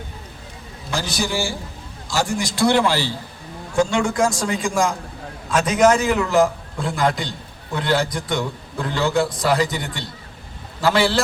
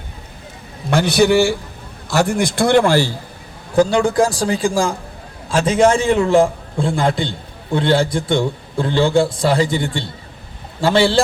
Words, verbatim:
മനുഷ്യരെ അതിനിഷ്ഠൂരമായി കൊന്നൊടുക്കാൻ ശ്രമിക്കുന്ന അധികാരികളുള്ള ഒരു നാട്ടിൽ, ഒരു രാജ്യത്ത്, ഒരു ലോക സാഹചര്യത്തിൽ നമ്മെ എല്ലാ